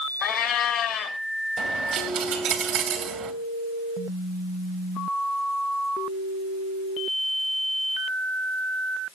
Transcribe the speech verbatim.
(no speech)